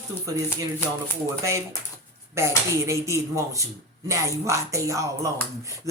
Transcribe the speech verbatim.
Two for this energy on the board, baby. Back then, they didn't want you. Now you hot, they all on you.